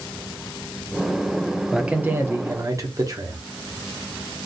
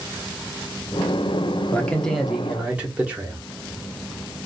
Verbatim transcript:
Buck and Dandy and I took the trail.